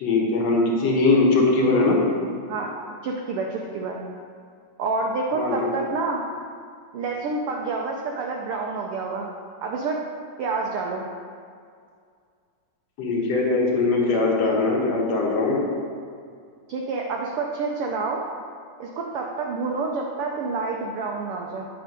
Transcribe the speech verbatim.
ठीक है, हल्की सी हींग, चुटकी भर है ना? हाँ, चुटकी भर, चुटकी भर। और देखो हाँ तब जी। तक ना लहसुन पक गया होगा, इसका कलर ब्राउन हो गया होगा। अब इसमें प्याज डालो। ठीक है, लहसुन में प्याज डालना है, प्याज डाल रहा हूँ। ठीक है, अब इसको अच्छे से चलाओ। इसको तब तक भूनो जब तक लाइट ब्राउन ना हो जाए।